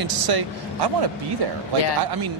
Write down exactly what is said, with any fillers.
And to say, I want to be there. Like, yeah. I, I mean,